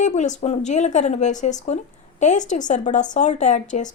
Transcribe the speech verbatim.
table spoon జీలకర్రను వేసేసుకొని టేస్ట్కి సరిపడా సాల్ట్ యాడ్ చేసుకొని